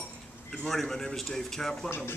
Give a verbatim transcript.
Good morning, my name is Dave Kaplan. I'm